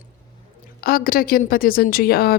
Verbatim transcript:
أقرأ كان بدي زنجية